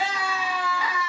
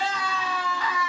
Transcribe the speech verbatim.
(no speech)